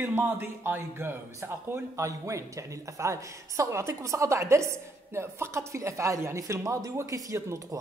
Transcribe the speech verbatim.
الماضي I go، سأقول I went يعني الأفعال. سأعطيكم سأضع درس فقط في الأفعال يعني في الماضي وكيفية نطقها.